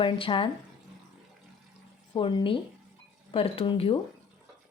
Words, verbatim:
पण छान फोडणी परतून घेऊ.